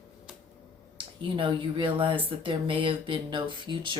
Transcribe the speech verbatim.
you know, you realize that there may have been no future